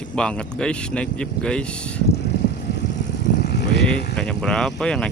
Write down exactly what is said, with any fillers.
banget guys naik jeep guys. Wih, kayaknya berapa ya naik